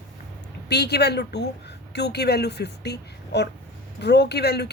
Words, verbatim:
P की value to, Q की value fifty और रो की वैल्यू